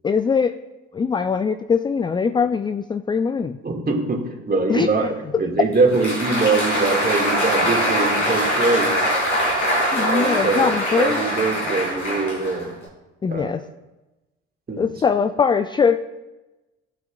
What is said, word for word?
Is it? You might want to hit the casino. They probably give you some free money. Well, you know, if they definitely do know you got to pay, you got this thing in first grade. Yeah, come first. Yes. So as far as trip